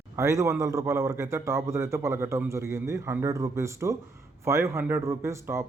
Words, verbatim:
ఐదు వందల రూపాయల వరకు అయితే టాప్ ధర అయితే పలకటం జరిగింది. Hundred rupees to five hundred rupees top